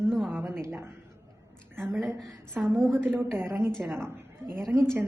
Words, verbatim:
ഒന്നും ആവുന്നില്ല. നമ്മൾ സമൂഹത്തിലോട്ട് ഇറങ്ങിച്ചെല്ലണം. ഇറങ്ങിച്ചെന്ന്